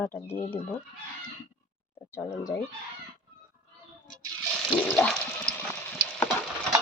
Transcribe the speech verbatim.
মশলাটা দিয়ে দিব। তো চলেন যাই।